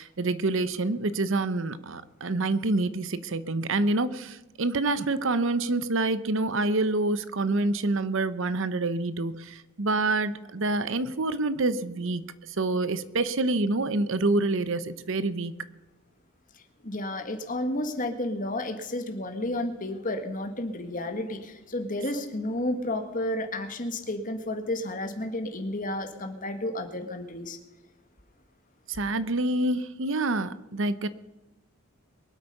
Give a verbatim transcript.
regulation, which is on uh, nineteen eighty-six, I think. And you know, international conventions like you know I L O's convention number one hundred eighty-two, but the enforcement is weak. So especially you know in rural areas, it's very weak. Yeah, it's almost like the law exists only on paper, not in reality. So there is no proper actions taken for this harassment in India as compared to other countries. Sadly, yeah, like